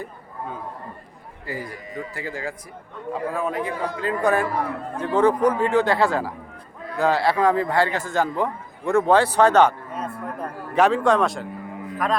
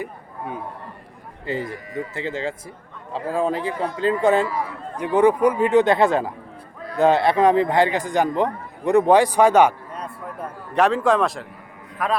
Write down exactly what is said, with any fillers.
এই যে দূর থেকে দেখাচ্ছি। আপনারা অনেকে কমপ্লেন করেন যে গরু ফুল ভিডিও দেখা যায় না। এখন আমি ভাইয়ের কাছে জানবো, গরু বয়স ছয় দাঁত, গাভিন কয় মাসের?